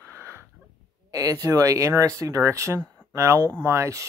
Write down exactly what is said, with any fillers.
into an interesting direction. Now my